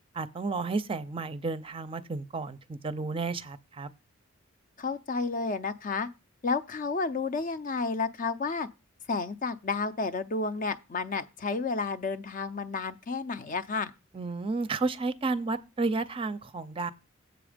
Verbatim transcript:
อาจต้องรอให้แสงใหม่เดินทางมาถึงก่อนถึงจะรู้แน่ชัดครับ เข้าใจเลยอะนะคะ แล้วเขาอะรู้ได้ยังไงล่ะคะว่าแสงจากดาวแต่ละดวงเนี่ยมันน่ะใช้เวลาเดินทางมานานแค่ไหนอะค่ะอืมเขาใช้การวัดระยะทางของดาว